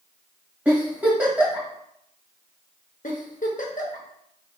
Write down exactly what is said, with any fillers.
(no speech)